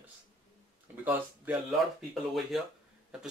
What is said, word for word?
because there are a lot of people over here.